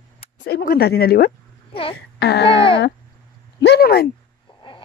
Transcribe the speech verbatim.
Saan mo kanta tinaliwat? Ah, na naman.